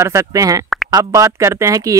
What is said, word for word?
कर सकते हैं। अब बात करते हैं कि